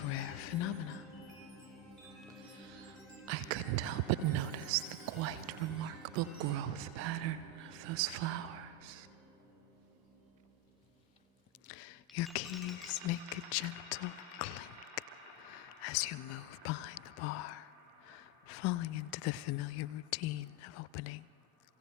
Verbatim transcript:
rare phenomena. I couldn't help but notice the quite remarkable growth pattern of those flowers. Your keys make a gentle clink as you move behind the bar, falling into the familiar routine of opening,